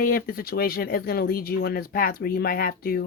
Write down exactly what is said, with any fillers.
if the situation is going to lead you on this path where you might have to